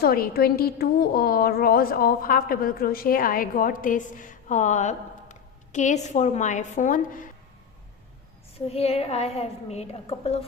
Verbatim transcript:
sorry twenty-two uh, rows of half double crochet. I got this uh, case for my phone. So here I have made a couple of